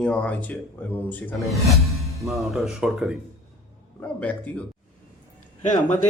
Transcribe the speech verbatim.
নেওয়া হয়েছে এবং সেখানে না ওটা সরকারি না ব্যক্তিগত। হ্যাঁ আমাদের